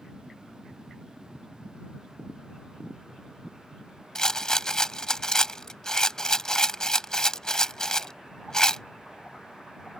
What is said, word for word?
(no speech)